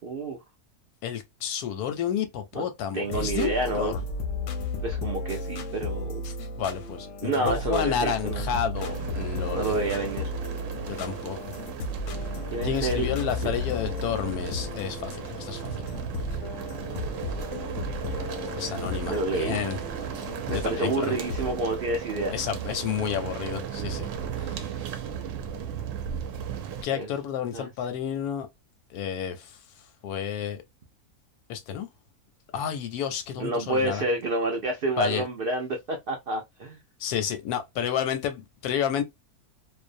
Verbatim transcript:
Uh, El sudor de un no hipopótamo tengo ni es de un idea, color. ¿no? Pues como que sí, pero Vale, pues no, eso rojo no lo he visto, no, anaranjado. no lo LOL. veía venir. Yo tampoco. ¿Quién ¿Quién es escribió el el...? Lazarillo de Tormes? Es fácil, esta es fácil. Es anónima. Me lo leí. Bien. Me De- parece eh, aburridísimo como no tienes idea. Es, a- es muy aburrido, sí, sí. ¿Qué Eh, actor protagonizó El Padrino? Eh, fue... Este, ¿no? Ay, Dios, qué tonto No soy, puede nada. ser que lo marcaste mal Fallé. nombrando. Sí, sí. No, pero igualmente, pero igualmente